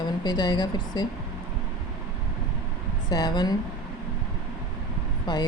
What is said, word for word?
seven पे जाएगा, फिर से सेवन फाइव